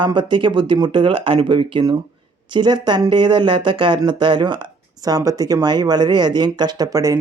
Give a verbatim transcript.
സാമ്പത്തിക ബുദ്ധിമുട്ടുകൾ അനുഭവിക്കുന്നു. ചിലർ തൻ്റേതല്ലാത്ത കാരണത്താലും സാമ്പത്തികമായി വളരെയധികം കഷ്ടപ്പെടേണ്ടി